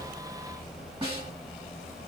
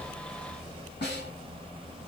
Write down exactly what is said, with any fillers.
(no speech)